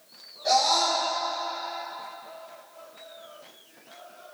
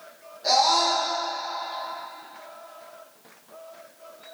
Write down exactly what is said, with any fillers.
(no speech)